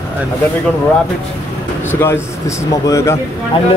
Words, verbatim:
And, and then we're going to wrap it. So guys, this is my burger. And, uh,